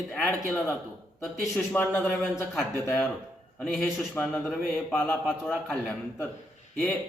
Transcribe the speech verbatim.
add केला जातो तर ते सूक्ष्म अन्नद्रव्यांचं खाद्य तयार होतं आणि हे सूक्ष्म अन्नद्रव्य हे पाला पाचोळा खाल्ल्यानंतर हे